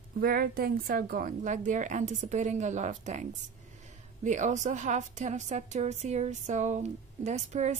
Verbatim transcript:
where things are going, like they're anticipating a lot of things. We also have Ten of Scepters here, so the Spirit